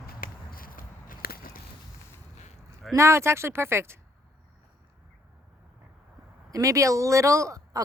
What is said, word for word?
Right? No, it's actually perfect. It may be a little...